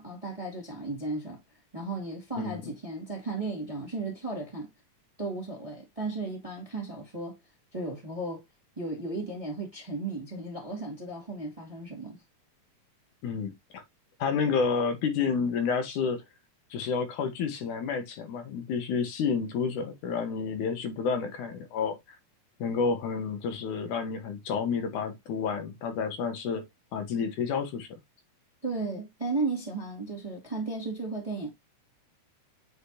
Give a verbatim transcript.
啊，大概就讲一件事儿，然后你放下几天再看另一章，甚至跳着看都无所谓。但是一般看小说就有时候有有一点点会沉迷，就你老想知道后面发生什么。嗯，他那个毕竟人家是就是要靠剧情来卖钱嘛，你必须吸引读者，就让你连续不断的看，然后能够很就是让你很着迷的把它读完，他才算是把自己推销出去了。对，哎，那你喜欢就是看电视剧或电影？